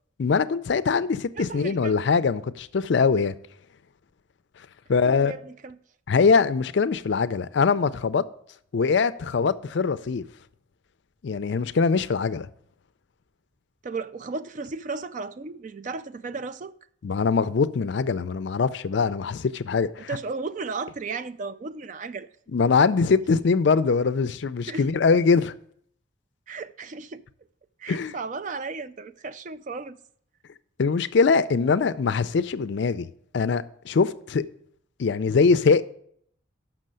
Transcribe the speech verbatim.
ما انا كنت ساعتها عندي ست سنين ولا حاجه، ما كنتش طفل قوي يعني. طب يا ابني كمل. فهي المشكله مش في العجله، انا لما اتخبطت وقعت خبطت في الرصيف. يعني هي المشكله مش في العجله. طب وخبطت في رصيف راسك على طول، مش بتعرف تتفادى راسك؟ ما انا مخبوط من عجله، ما انا ما اعرفش بقى، انا ما حسيتش بحاجه. انت مش مضغوط من قطر يعني، انت مضغوط من عجل. ما انا عندي ست سنين برضه، وانا مش مش كبير قوي كده. صعبان عليا، انت بتخشم خالص. المشكله ان انا ما حسيتش بدماغي، انا شفت يعني زي ساق